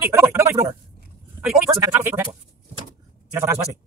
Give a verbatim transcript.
Hey, by the way, nobody for more. I mean, only person had a title tape for that one. See, that's what guys bless me.